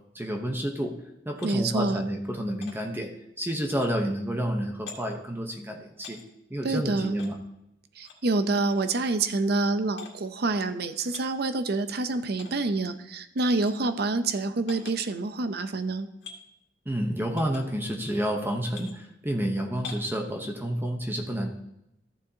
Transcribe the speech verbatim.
这个温湿度。那不同画材没错，呢有不同的敏感点，细致照料也能够让人和画有更多情感联系。你有这样的经对的。验吗？有的，我家以前的老国画呀，每次擦灰都觉得它像陪伴一样。那油画保养起来会不会比水墨画麻烦呢？嗯，油画呢，平时只要防尘，避免阳光直射，保持通风，其实不难。